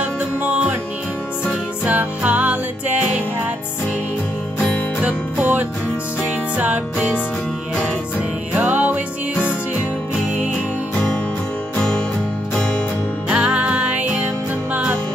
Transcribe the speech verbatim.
of the morning sees a holiday at sea. The Portland streets are busy as they always used to be.